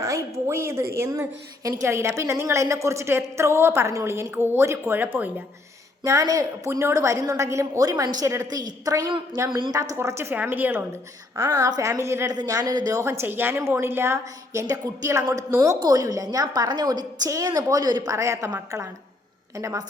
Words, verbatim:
ആയി പോയത് എന്ന് എനിക്കറിയില്ല. പിന്നെ നിങ്ങൾ എന്നെക്കുറിച്ചിട്ട് എത്രയോ പറഞ്ഞോളി, എനിക്ക് ഒരു കുഴപ്പമില്ല. ഞാൻ പുന്നോട് വരുന്നുണ്ടെങ്കിലും ഒരു മനുഷ്യരുടെ അടുത്ത് ഇത്രയും ഞാൻ മിണ്ടാത്ത കുറച്ച് ഫാമിലികളുണ്ട്. ആ ആ ഫാമിലിയുടെ അടുത്ത് ഞാനൊരു ദ്രോഹം ചെയ്യാനും പോണില്ല, എൻ്റെ കുട്ടികൾ അങ്ങോട്ട് നോക്കോലുമില്ല. ഞാൻ പറഞ്ഞ ഒരു ചേന്ന് പോലും ഒരു പറയാത്ത മക്കളാണ് എൻ്റെ മക്കൾ.